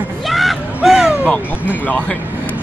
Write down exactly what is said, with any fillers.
บอกงบหนึ่งร้อย